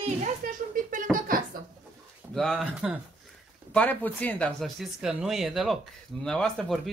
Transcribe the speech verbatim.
Astea și un pic pe lângă casă. Da. Pare puțin, dar să știți că nu e deloc. Dumneavoastră vorbiți